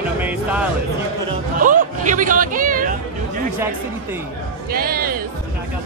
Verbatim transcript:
The main stylist. Oh, here we go again. Yeah. New Jack City theme. Yes.